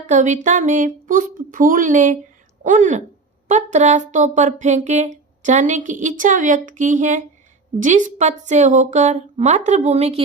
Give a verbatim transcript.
कविता में पुष्प फूल ने उन पथ रास्तों पर फेंके जाने की इच्छा व्यक्त की है जिस पथ से होकर मातृभूमि की